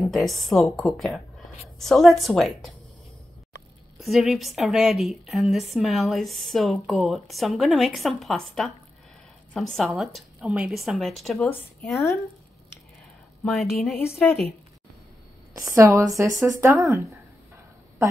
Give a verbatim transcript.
this slow cooker. So let's wait. The ribs are ready and the smell is so good. So I'm gonna make some pasta, some salad, or maybe some vegetables, and my dinner is ready. So this is done.